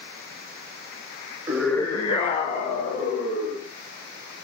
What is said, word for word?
(no speech)